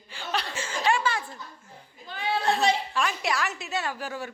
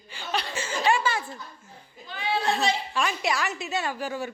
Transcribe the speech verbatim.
ए बाज अंगठी अंगठी दे ना बरोबर